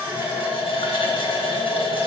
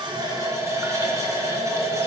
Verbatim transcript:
(no speech)